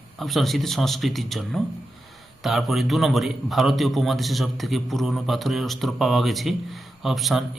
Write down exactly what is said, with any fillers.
Option সিতে সংস্কৃতির জন্য। তারপরে দু নম্বরে ভারতীয় উপমহাদেশে সব থেকে পুরনো পাথরের অস্ত্র পাওয়া গেছে, অপশান